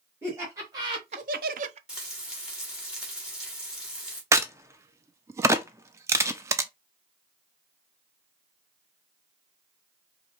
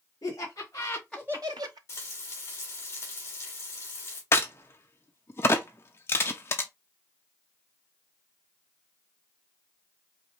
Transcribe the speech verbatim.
(no speech)